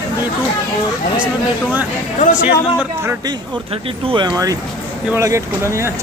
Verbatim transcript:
B to और इसमें बेटों में सीट नंबर थर्टी और थर्टी टू है हमारी। ये वाला गेट खुला नहीं है।